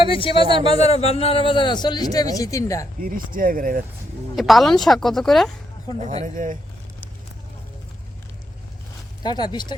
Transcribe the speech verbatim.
পালন শাক কত করে? টাটা বিশ টাকা।